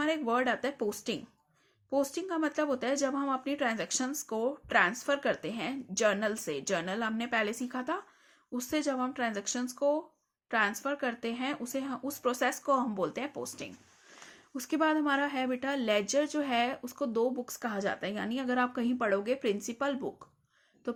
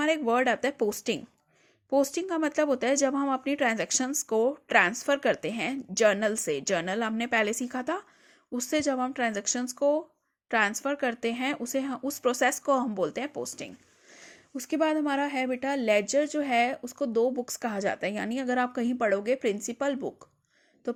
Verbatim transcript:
हमारा एक वर्ड आता है पोस्टिंग। पोस्टिंग का मतलब होता है जब हम अपनी ट्रांजैक्शंस को ट्रांसफ़र करते हैं जर्नल से। जर्नल हमने पहले सीखा था, उससे जब हम ट्रांजैक्शंस को ट्रांसफ़र करते हैं उसे उस प्रोसेस को हम बोलते हैं पोस्टिंग। उसके बाद हमारा है बेटा लेजर, जो है उसको दो बुक्स कहा जाता है। यानी अगर आप कहीं पढ़ोगे प्रिंसिपल बुक, तो